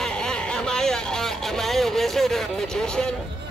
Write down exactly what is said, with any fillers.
Am I a, am I a wizard or a magician?